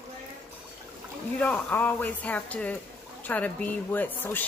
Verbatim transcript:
You don't always have to try to be what social